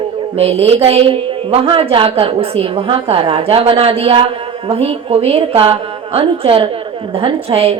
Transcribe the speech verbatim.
में ले गए। वहां जाकर उसे वहां का राजा बना दिया। वहीं कुबेर का अनुचर धनंजय